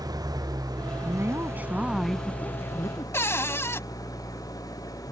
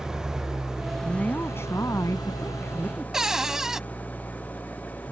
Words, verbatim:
They all try, but they couldn't.